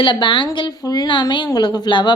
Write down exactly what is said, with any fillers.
இதில் பேங்கிள் ஃபுல்லாமே உங்களுக்கு ஃப்ளவர்